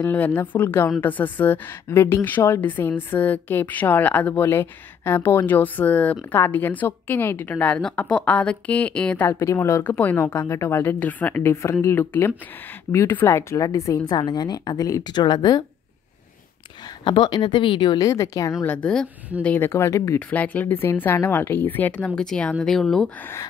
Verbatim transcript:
വരുന്ന full gown dresses, wedding shawl designs, Cape shawl, അതുപോലെ പോഞ്ചോസ്, കാർഡിഗൻസ് ഒക്കെ ഞാൻ ഇട്ടിട്ടുണ്ടായിരുന്നു. അപ്പോൾ അതൊക്കെ താല്പര്യമുള്ളവർക്ക് പോയി നോക്കാം കേട്ടോ. വളരെ ഡിഫറ ഡിഫറെൻറ്റ് ലുക്കിലും ബ്യൂട്ടിഫുൾ ആയിട്ടുള്ള ഡിസൈൻസാണ് ഞാൻ അതിൽ ഇട്ടിട്ടുള്ളത്. അപ്പോൾ ഇന്നത്തെ വീഡിയോയിൽ ഇതൊക്കെയാണുള്ളത്. ഇതൊക്കെ വളരെ ബ്യൂട്ടിഫുൾ ആയിട്ടുള്ള ഡിസൈൻസാണ്. വളരെ ഈസി ആയിട്ട് നമുക്ക് ചെയ്യാവുന്നതേ ഉള്ളൂ.